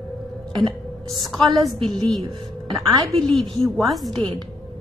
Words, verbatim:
And scholars believe, and I believe he was dead,